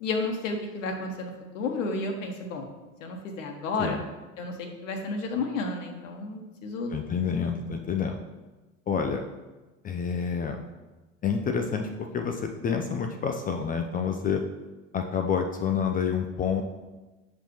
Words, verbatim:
E eu não sei o que que vai acontecer no futuro, e eu penso: "Bom, se eu não fizer agora, Sim. eu não sei o que que vai ser no dia da manhã, né, então Tô preciso". entendendo, tô entendendo. Olha, eh, é interessante porque você tem essa motivação, né, então você acabou adicionando aí um ponto